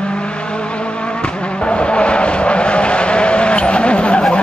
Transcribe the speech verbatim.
(no speech)